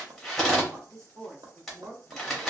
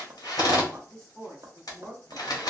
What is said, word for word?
This forest was more